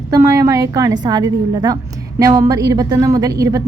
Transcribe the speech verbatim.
ശക്തമായ മഴയ്ക്കാണ് സാധ്യതയുള്ളത്. നവംബർ ഇരുപത്തൊന്ന് മുതൽ ഇരുപത്തി